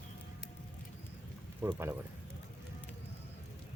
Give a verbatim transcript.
পুরো ভালো করে।